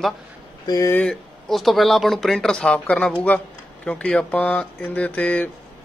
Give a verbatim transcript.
ਤੇ ਉਸ ਤੋਂ ਪਹਿਲਾਂ ਆਪਾਂ ਨੂੰ ਪ੍ਰਿੰਟਰ ਸਾਫ਼ ਕਰਨਾ ਪਊਗਾ, ਕਿਉਂਕਿ ਆਪਾਂ ਇਹਦੇ ਤੇ